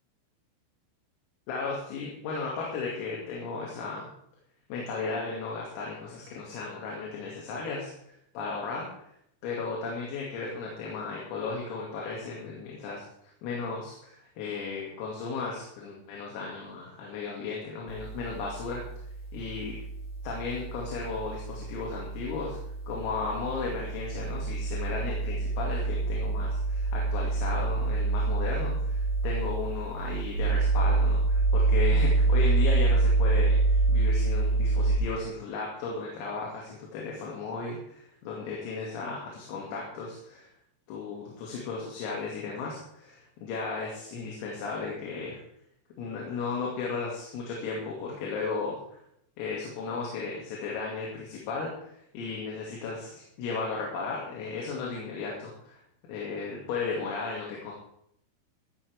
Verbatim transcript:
Claro, sí. Bueno, aparte de que tengo esa mentalidad de no gastar en cosas que no sean realmente necesarias para ahorrar, pero también tiene que ver con el tema ecológico, me parece, pues, mientras menos, eh, consumas, pues, menos daño a al medio ambiente, ¿no? Menos menos basura. Y también conservo dispositivos antiguos como a modo de emergencia, ¿no? Si se me daña el principal, el que tengo más actualizado, ¿no? El más moderno, tengo uno ahí de respaldo, ¿no? Porque hoy en día ya no se puede vivir sin un dispositivo, sin tu laptop, donde trabajas, sin tu teléfono móvil, donde tienes a, a tus contactos, tu- tus círculos sociales y demás. Ya es indispensable que no, no no pierdas mucho tiempo porque luego, eh, supongamos que se te daña el principal y necesitas llevarlo a reparar, eh, eso no es de inmediato, eh, puede demorar en lo que